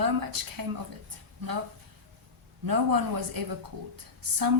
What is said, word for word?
No much came of it. No, no one was ever caught. Some